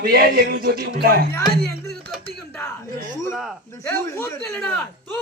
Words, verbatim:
வியாதி எங்களுக்கு தொட்டிக்கும்டா வியாதி எங்களுக்கு தொட்டிக்கும்டா இந்த ஷூ இந்த ஷூ இல்லடா